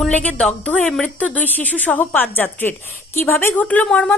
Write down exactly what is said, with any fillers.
আগুন লেগে দগ্ধ হয়ে মৃত্যু দুই শিশু সহ পাঁচ যাত্রীর। কিভাবে ঘটল মর্মান্তিক